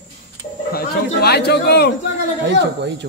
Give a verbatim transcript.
Hai Choco, hai Choco. Hai Choco, hai Choco.